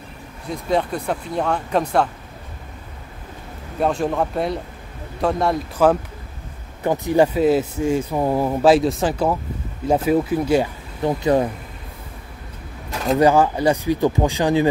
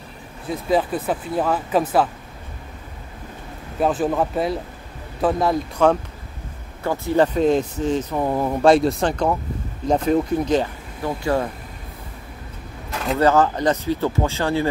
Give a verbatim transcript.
J'espère que ça finira comme ça. Car je le rappelle, Donald Trump, quand il a fait ses, son bail de cinq ans, il n'a fait aucune guerre. Donc, euh, on verra la suite au prochain numéro.